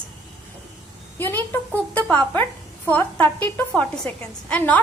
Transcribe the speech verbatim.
You need to cook the papad for thirty to forty seconds and not